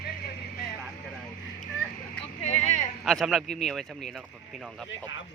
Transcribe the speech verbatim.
โอเคอ่ะสำหรับคลิปนี้ไว้สำหรับนี้เนาะพี่น้องครับ